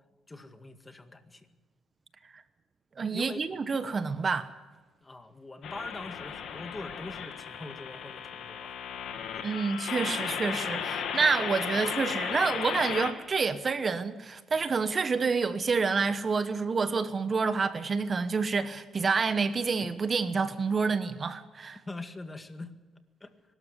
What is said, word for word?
就是容易滋生感情。呃，也也有这个可能吧。啊，我们班当时很多对儿都是情窦初开或者重读。嗯，确实确实。那我觉得确实，那我感觉这也分人，但是可能确实对于有一些人来说，就是如果做同桌的话，本身你可能就是比较暧昧，毕竟有一部电影叫《同桌的你》嘛。是的，是的。